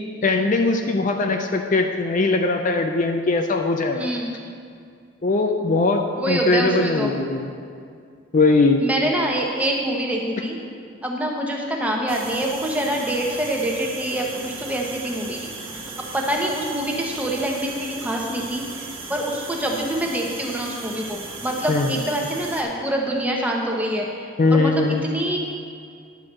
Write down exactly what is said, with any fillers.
Ending उसकी बहुत unexpected थी, नहीं लग रहा था एट द एंड कि ऐसा हो जाएगा। हम्म वो बहुत वही होता है उसमें तो। इनक्रेडिबल मूवी थी। वही। मैंने ना ए, एक मूवी देखी थी, अब ना मुझे उसका नाम याद नहीं है, वो कुछ है ना डेट से रिलेटेड थी या कुछ तो भी ऐसी थी मूवी। अब पता नहीं उस मूवी की स्टोरी लाइन भी इतनी खास नहीं थी, पर उसको जब भी मैं देखती हूँ ना उस मूवी को, मतलब हम्म एकदम ऐसे नहीं होता है पूरा दुनिया शांत हो गई है, और मतलब हम्म इतनी